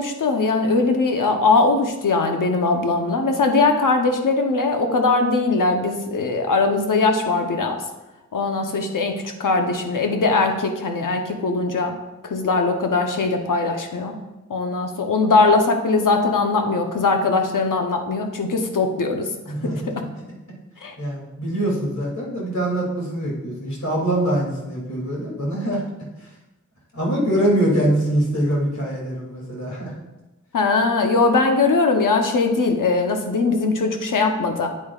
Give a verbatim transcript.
oluştu. Yani öyle bir ağ oluştu yani benim ablamla. Mesela diğer kardeşlerimle o kadar değiller. Biz e, aramızda yaş var biraz. Ondan sonra işte en küçük kardeşimle. E bir de erkek, hani erkek olunca kızlarla o kadar şeyle paylaşmıyor. Ondan sonra onu darlasak bile zaten anlatmıyor. Kız arkadaşlarına anlatmıyor. Çünkü stalkluyoruz. Yani biliyorsun zaten da bir de anlatmasını bekliyorsun. İşte ablam da aynısını yapıyor böyle bana. Ama göremiyor kendisini Instagram hikayelerimi mesela. Ha, yo ben görüyorum ya, şey değil, e, nasıl diyeyim, bizim çocuk şey yapmadı.